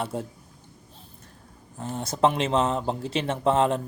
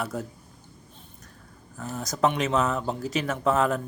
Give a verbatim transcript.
agad. Uh, sa panglima, banggitin ng pangalan